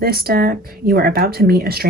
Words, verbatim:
This deck, you are about to meet a stranger